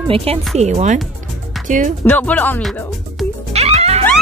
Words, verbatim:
I can't see. One, two. Don't put it on me though.